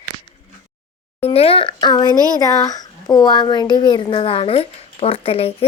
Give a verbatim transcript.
പിന്നെ അവന് ഇതാ പോവാൻ വേണ്ടി വരുന്നതാണ് പുറത്തിലേക്ക്.